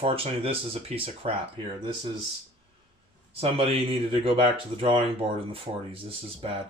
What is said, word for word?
Fortunately, this is a piece of crap here. This is... Somebody needed to go back to the drawing board in the forties. This is bad.